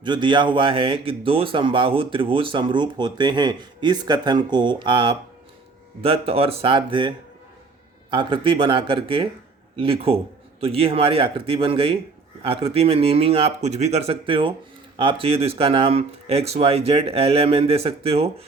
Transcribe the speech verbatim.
जो दिया हुआ है कि दो समबाहु त्रिभुज समरूप होते हैं, इस कथन को आप दत्त और साध्य आकृति बना करके लिखो। तो ये हमारी आकृति बन गई। आकृति में नेमिंग आप कुछ भी कर सकते हो। आप चाहिए तो इसका नाम x Y Z L M N दे सकते हो,